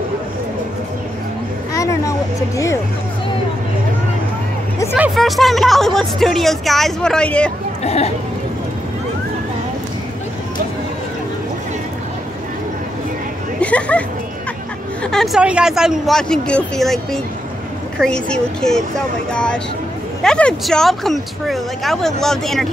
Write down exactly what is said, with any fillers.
I don't know what to do. This is my first time in Hollywood Studios, guys. What do I do? I'm sorry, guys. I'm watching Goofy like be crazy with kids. Oh my gosh. That's a job come true. Like, I would love to entertain.